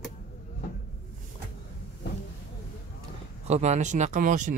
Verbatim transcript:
Xo'p, mana shunaqa mashina.